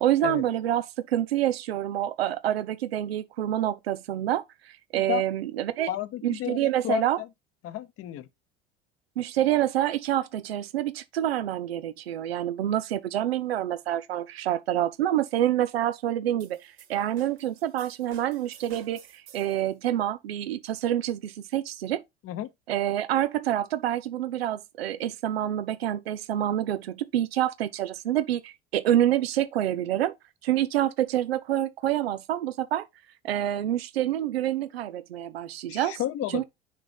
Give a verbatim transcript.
O yüzden, Evet. böyle, biraz sıkıntı yaşıyorum o, a aradaki dengeyi kurma noktasında, Ya, emm, ve aradaki müşteriye dengeyi mesela kurarken Hı hı, dinliyorum. müşteriye mesela iki hafta içerisinde bir çıktı vermem gerekiyor. Yani, bunu nasıl yapacağım bilmiyorum mesela şu an şu şartlar altında ama senin mesela söylediğin gibi eğer mümkünse ben şimdi hemen müşteriye bir, eee, tema, bir tasarım çizgisi seçtirip, Hı hı. eee, arka tarafta belki bunu biraz, eee, eş zamanlı, backend'de eş zamanlı götürtüp bir iki hafta içerisinde bir, eee, önüne bir şey koyabilirim. Çünkü iki hafta içerisinde koy koyamazsam bu sefer, eee, müşterinin güvenini kaybetmeye başlayacağız. Şöyle Çün olur.